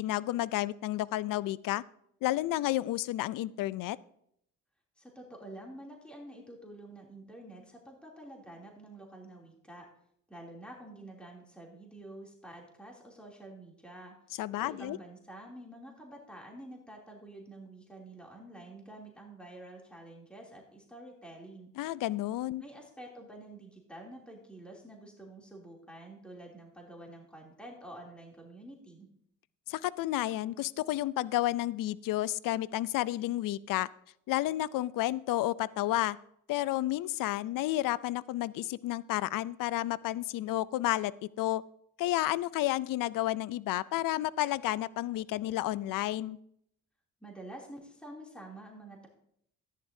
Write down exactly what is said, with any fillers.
na gumagamit ng lokal na wika, lalo na ngayong uso na ang internet? Sa totoo lang, malaki ang naitutulong ng internet sa pagpapalaganap ng lokal na wika, lalo na kung ginagamit sa videos, podcast o social media. Sa Sa ibang bagay, bansa, may mga kabataan na nagtataguyod ng wika nila online gamit ang viral challenges at storytelling. ah, ganun. May aspeto ba ng digital na pagkilos na gusto mong subukan tulad ng paggawa ng content o online community? Sa katunayan, gusto ko yung paggawa ng videos gamit ang sariling wika, lalo na kung kwento o patawa. Pero minsan, nahihirapan ako mag-isip ng paraan para mapansin o kumalat ito. Kaya ano kaya ang ginagawa ng iba para mapalaganap ang wika nila online? Madalas nagsasama-sama ang mga